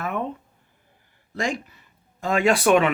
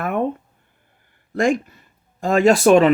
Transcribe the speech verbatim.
How? Like, uh, yeah, Sauron.